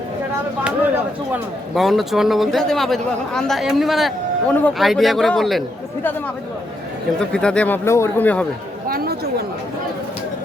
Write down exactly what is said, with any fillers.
বাউন্ন চুয়ান্ন বলতে এমনি মানে অনুভব আইডিয়া করে বললেন, কিন্তু ফিতা দিয়ে মাপলেও ওরকমই হবে।